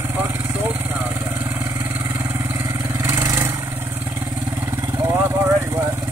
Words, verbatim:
fucking sold now again. Oh, I'm already wet.